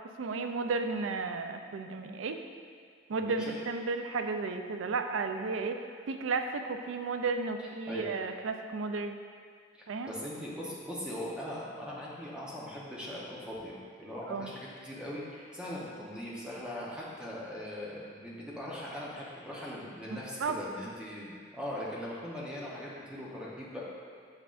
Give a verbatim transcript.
اسمه ايه مودرن ايه مودرن سيمبل حاجه زي كده. لا اللي هي ايه في كلاسيك وفي مودرن وفي ايوه كلاسيك مودرن فاهم. بس انت بص بصي هو انا انا معاكي، انا اصلا بحب الشقه تكون فاضيه، اللي هو ما اه فيهاش حاجات كتير قوي، سهله في التنظيف، سهله حتى آه، بتبقى راحه. انا بحب راحه لل- للنفس كده، ان بالظبط. انت اه. لكن لما تكون مليانه وحاجات كتير وكراكيب بقى